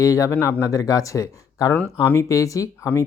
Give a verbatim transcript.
পেয়ে যাবেন আপনাদের গাছে, কারণ আমি পেয়েছি। আমি